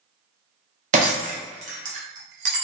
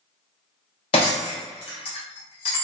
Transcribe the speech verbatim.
(no speech)